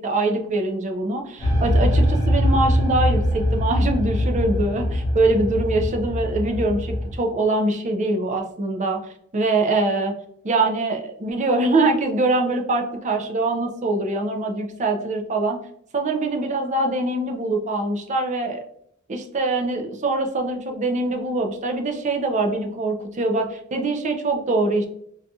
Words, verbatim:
aylık verince bunu. Açıkçası benim maaşım daha yüksekti. Maaşım düşürüldü. Böyle bir durum yaşadım ve biliyorum çünkü çok olan bir şey değil bu aslında. Ve e, yani biliyorum herkes gören böyle farklı karşılıyor. "Aa, nasıl olur ya, normalde yükseltilir" falan. Sanırım beni biraz daha deneyimli bulup almışlar ve işte hani sonra sanırım çok deneyimli bulmamışlar. Bir de şey de var, beni korkutuyor bak. Dediğin şey çok doğru.